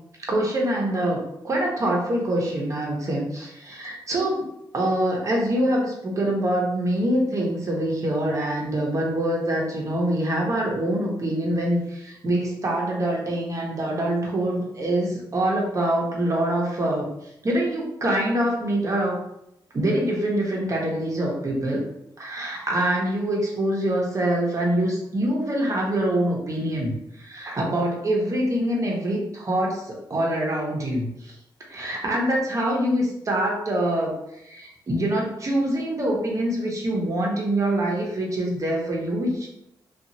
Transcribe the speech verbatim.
question and uh, quite a thoughtful question, I would say. So, uh, as you have spoken about many things over here, and uh, one was that you know we have our own opinion when we start adulting, and the adulthood is all about a lot of uh, you know you kind of meet a very different different categories of people, and you expose yourself, and you s- you will have your own opinion about everything and every thoughts all around you, and that's how you start. Uh, you know choosing the opinions which you want in your life, which is there for you, which